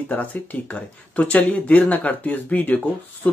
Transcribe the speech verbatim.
तरह से ठीक करें। तो चलिए देर न करते हुए इस वीडियो को शुरू